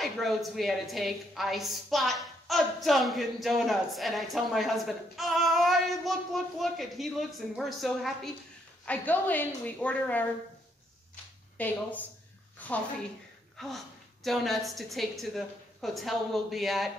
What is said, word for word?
side roads we had to take, I spot a Dunkin' Donuts, and I tell my husband, oh, look, look, look, and he looks, and we're so happy. I go in, we order our bagels, coffee, oh, donuts to take to the hotel we'll be at.